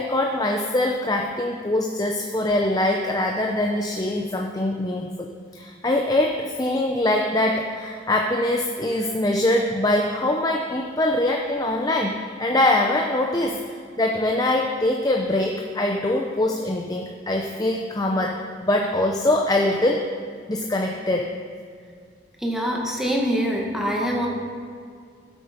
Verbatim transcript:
I caught myself crafting posts just for a like rather than sharing something meaningful. I hate feeling like that happiness is measured by how my people react in online. And I have noticed that when I take a break, I don't post anything. I feel calmer, but also a little disconnected. Yeah, same here. I have